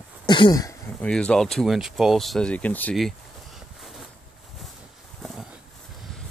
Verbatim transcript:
We used all two inch posts, as you can see.